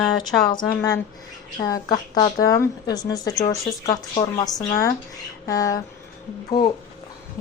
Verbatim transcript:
Kağızını mən qatladım. Özünüz də görürsünüz qat formasını. Bu